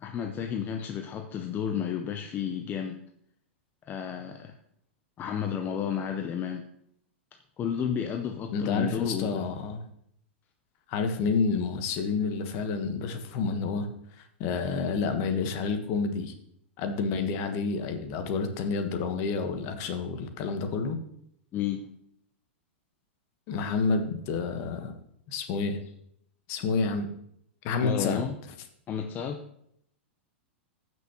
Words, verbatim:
احمد زكي ما كانش بيتحط في دور ما يبقاش فيه جامد. آه محمد رمضان، عادل امام، كل دول بيأدوا في اكتر انت من عارف يا دور اسطى، و... عارف مين الممثلين اللي فعلا بشوفهم ان هو آه لا ما يليش عليه الكوميدي قد ما يليق عليه أي الادوار التانية الدرامية والاكشن والكلام ده كله؟ مين؟ محمد آه اسمه ايه اسمه ايه يا عم؟ محمد محمد رمضان، سعد. محمد سعد.